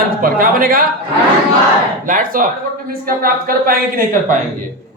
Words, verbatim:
पर क्या बनेगा? Lights off. इसका प्राप्त कर पाएंगे कि नहीं कर पाएंगे?